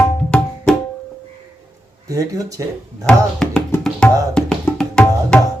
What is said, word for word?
যেটি হচ্ছে ধা ধা ধা ধা।